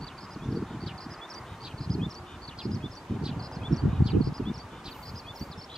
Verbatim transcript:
(no speech)